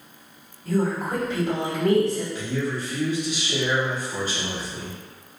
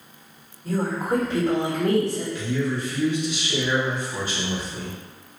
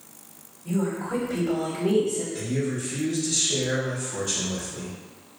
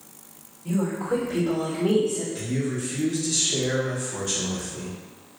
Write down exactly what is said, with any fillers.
You are quick people like me, so... And you have refused to share my fortune with me.